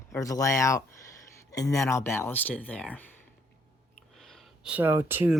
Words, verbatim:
or the layout, and then I'll ballast it there. So to